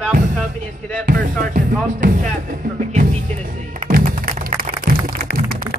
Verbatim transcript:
Alpha Company is Cadet First Sergeant Austin Chapman from McKenzie, Tennessee.